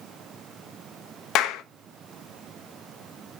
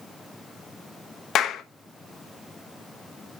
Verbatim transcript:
(no speech)